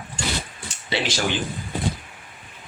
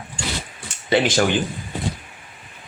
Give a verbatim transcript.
Let me show you.